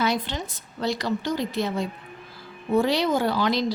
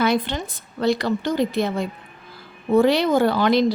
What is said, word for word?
Hi friends, welcome to ரித்யா vibe. ஒரே ஒரு onion